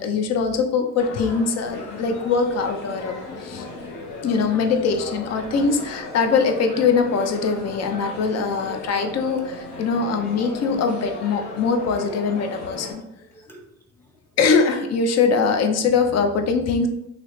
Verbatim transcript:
You should also put, put things uh, like workout or uh, you know meditation or things that will affect you in a positive way, and that will uh, try to you know uh, make you a bit more, more positive and better person. You should uh, instead of uh, putting things